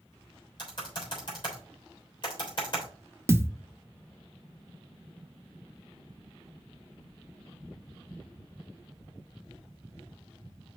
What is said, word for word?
(no speech)